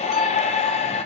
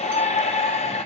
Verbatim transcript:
(no speech)